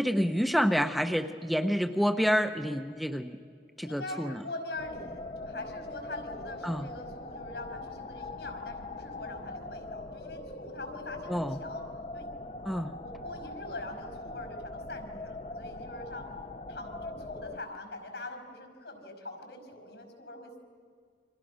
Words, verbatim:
这个鱼上边儿还是沿着这锅边儿淋这个鱼这个应该醋呢？是锅边儿淋，就还是说它留的是这哦。个醋，就是让它去腥的这一面儿，但是不是说让它留味道。就因为醋它挥发性很哦。强，就嗯。锅锅一热，然后那个醋味儿就全都散出去了嘛。所以就是像糖就是醋的菜，好像感觉大家都不是特别炒特别久，因为醋味儿会